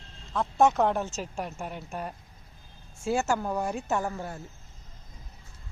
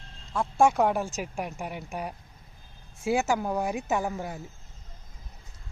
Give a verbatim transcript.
అత్త కోడల చెట్టు అంటారంట. సీతమ్మ వారి తలంబ్రాలు.